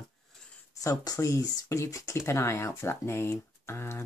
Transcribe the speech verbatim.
So please, will you keep an eye out for that name? And